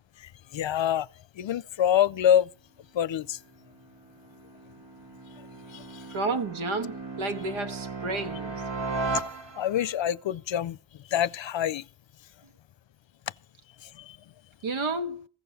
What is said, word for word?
Yeah, even frog love puddles. Frog jump like they have springs. I wish I could jump that high. You know,